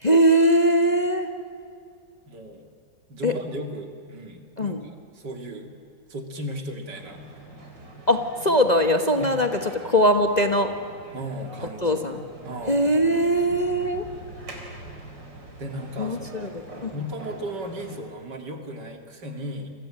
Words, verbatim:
へえ。もう冗談でよく、うん、なんかうん。そういうそっちの人みたいな、あ、そうなんや。そんななんかちょっとこわもてのうん、感じ。お父さん。へうん、え。でなんかその面白いね。もともとの人相があんまり良くないくせに